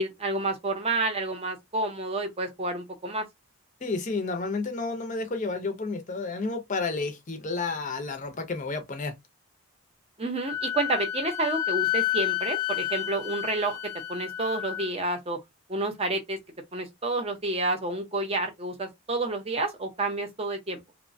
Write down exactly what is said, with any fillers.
algo más formal, algo más cómodo y puedes jugar un poco más. Sí, sí, normalmente no, no me dejo llevar yo por mi estado de ánimo para elegir la, la ropa que me voy a poner. Ujú. Y cuéntame, ¿tienes algo que uses siempre? Por ejemplo, un reloj que te pones todos los días, o unos aretes que te pones todos los días, o un collar que usas todos los días, ¿o cambias todo el tiempo?